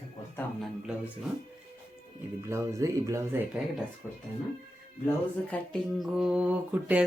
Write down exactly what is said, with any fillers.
కొడతా ఉన్నాను బ్లౌజు. ఇది బ్లౌజు, ఈ బ్లౌజ్ అయిపోయాక డ్రెస్ కుడతాను. బ్లౌజ్ కట్టింగు కుట్టే